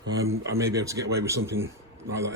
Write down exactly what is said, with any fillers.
Um, I may be able to get away with something like that